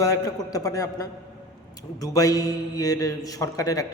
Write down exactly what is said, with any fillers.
একটা করতে পারেন আপনার দুবাইয়ের সরকারের একটা